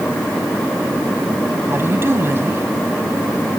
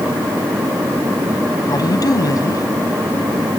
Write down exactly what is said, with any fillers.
How do you do, Lily?